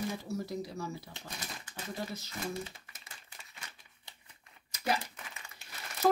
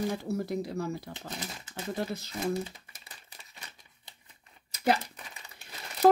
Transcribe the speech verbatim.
nicht unbedingt immer mit dabei. Also das ist schon, ja.